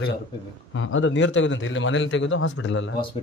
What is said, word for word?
ಅದು ನೀರು ತೆಗೆದಂತ ಇಲ್ಲಿ ಮನೇಲಿ ತೆಗೆದು ಹಾಸ್ಪಿಟಲ್ ಅಲ್ಲ ಹಾಸ್ಪಿಟಲ್